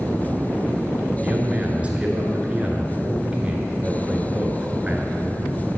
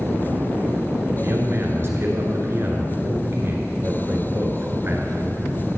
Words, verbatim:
Young man is given a piano for working in a clay pot for math.